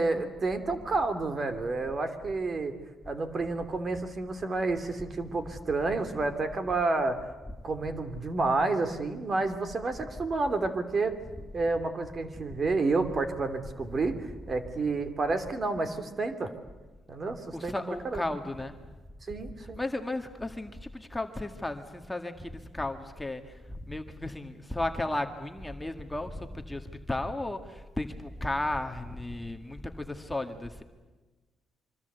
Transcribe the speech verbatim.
É, tenta o caldo, velho. Eu acho que no, no começo, assim, você vai se sentir um pouco estranho, você vai até acabar comendo demais, assim, mas você vai se acostumando, até porque é uma coisa que a gente vê, e eu particularmente descobri, é que parece que não, mas sustenta. Entendeu? Sustenta o, o caldo, né? Sim, sim. Mas, mas, assim, que tipo de caldo vocês fazem? Vocês fazem aqueles caldos que é meio que fica assim, só aquela aguinha mesmo, igual sopa de hospital, ou tem tipo carne, muita coisa sólida assim?